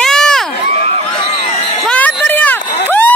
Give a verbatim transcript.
बहुत बढ़िया।